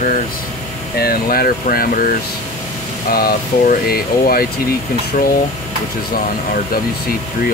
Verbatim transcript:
and ladder parameters uh, for a O I T D control, which is on our W C three